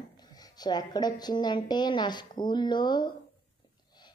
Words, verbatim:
so ఎక్కడొచ్చిందంటే నా స్కూల్లో